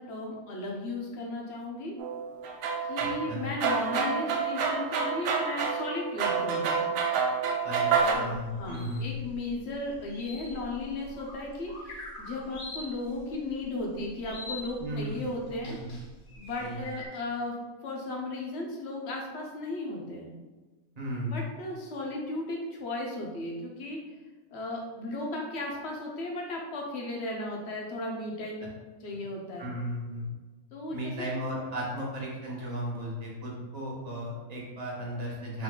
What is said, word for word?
Term अलग use करना चाहूँगी कि मैं नॉर्मल डेस्टिनेशन को भी मैं सॉलिट्यूड बोलूँगी। अच्छा। हाँ, हुँ। एक मेजर ये है लॉनलीनेस होता है कि जब आपको लोगों की नीड होती है कि आपको लोग हुँ, चाहिए हुँ। होते हैं बट फॉर सम रीजंस लोग आसपास नहीं होते हैं। हुँ। बट सॉलिट्यूड एक चॉइस होती है क्योंकि अ, लोग आपके आसपास होते हैं बट आपको अकेले रहना होता है, थोड़ा मी टाइम अ, चाहिए होता है। हुँ, हुँ, हुँ। तो मी जैसे टाइम और आत्म-परीक्षण जो हम बोलते हैं, खुद को अ, एक बार अंदर से झाँक